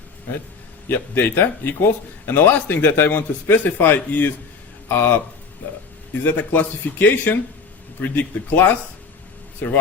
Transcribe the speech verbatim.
right? Yep, data equals. And the last thing that I want to specify is uh, is that a classification predict the class